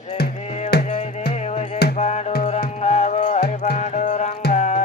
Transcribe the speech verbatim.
जय देव जय देव जय पांडुरंगा Hari पांडुरंगा।